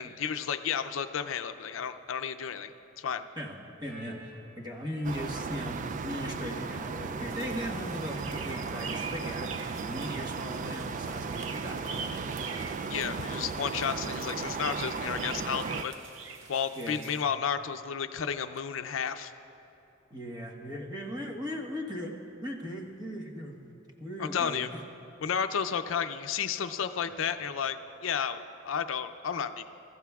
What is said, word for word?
he was just like, yeah, I'll just let them handle it. Like, I don't, I don't need to do anything. It's fine. Yeah, yeah, yeah. Like, I'm just, you know, administrating. If they get hold of a big price, they get it. Meteors from all there, so that's what you got. Yeah, just one shot things. Like, since Naruto isn't here, I guess I'll do it. While, yeah, be, meanwhile, Naruto's literally cutting a moon in half. Yeah, yeah, yeah, we're, we're, we're good, we're good, we're good. We're I'm telling you, when Naruto's Hokage, you see some stuff like that, and you're like, yeah, I don't, I'm not